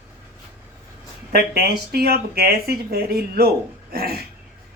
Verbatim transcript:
The density of gas is very low.